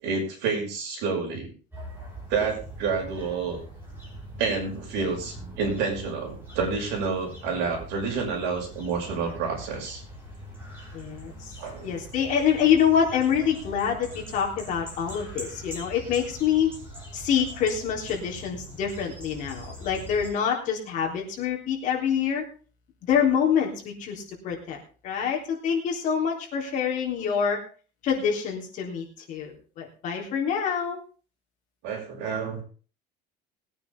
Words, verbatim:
It fades slowly. That gradual end feels intentional. Traditional allow tradition allows emotional process. Yes, yes. They, and, and you know what? I'm really glad that we talked about all of this. You know, it makes me see Christmas traditions differently now. Like they're not just habits we repeat every year, they're moments we choose to protect, right? So thank you so much for sharing your traditions to me too. But bye for now. Bye for now.